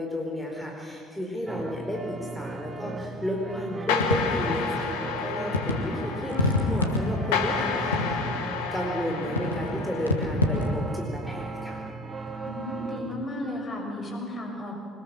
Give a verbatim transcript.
ตรงเนี้ยค่ะคือให้เราเนี่ยได้ปรึกษาแล้วก็ลดความเครียดได้ดีเลยค่ะก็น่าจะเป็นวิธีที่เหมาะสำหรับคนที่อาจจะกังวลในการที่จะเดินทางไปพบจิตแพทย์ค่ะดีมากๆเลยค่ะมีช่องทางออก